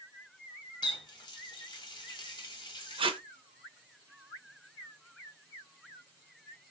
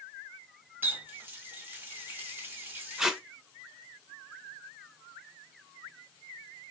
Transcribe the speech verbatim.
(no speech)